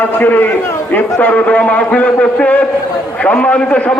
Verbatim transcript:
আজকের ইফতার ও দোয়া মাহফিলে উপস্থিত সম্মানিত